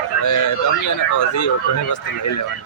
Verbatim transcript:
હવે ગમ્યું ને તો હજી ઘણી વસ્તુ લઈ લેવાની.